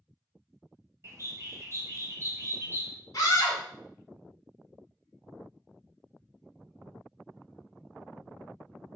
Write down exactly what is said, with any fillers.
(no speech)